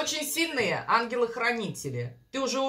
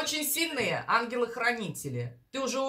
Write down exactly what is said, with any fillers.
Очень сильные ангелы-хранители. Ты уже